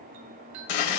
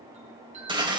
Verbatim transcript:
(no speech)